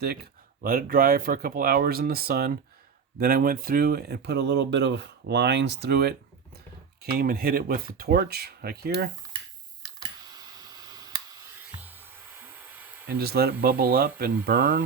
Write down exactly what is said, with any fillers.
stick, let it dry for a couple hours in the sun. Then I went through and put a little bit of lines through it. Came and hit it with the torch, like here. And just let it bubble up and burn.